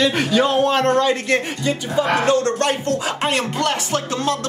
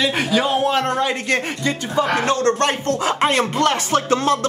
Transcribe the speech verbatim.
You don't wanna write again, get your fucking older rifle. I am blessed like the mother